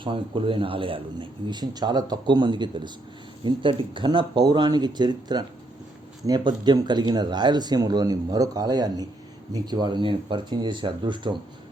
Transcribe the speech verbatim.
స్వామి కొలువైన ఆలయాలు ఉన్నాయి. ఈ విషయం చాలా తక్కువ మందికి తెలుసు. ఇంతటి ఘన పౌరాణిక చరిత్ర నేపథ్యం కలిగిన రాయలసీమలోని మరొక ఆలయాన్ని మీకు ఇవాళ నేను పరిచయం చేసే అదృష్టం